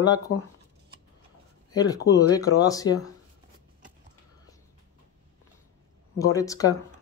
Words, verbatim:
polaco, el escudo de Croacia, Goretzka,